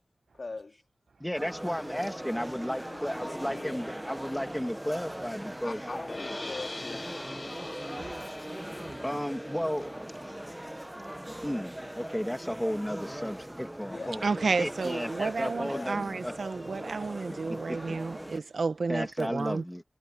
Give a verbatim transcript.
Cause yeah, that's why I'm asking. I would like I would like him I would like him to clarify because um well hmm, okay, that's a whole nother subject for a whole Okay, so yeah, what that's I a want whole to, all nother right, so what I want to do right now is open up Pastor, the I love room. you.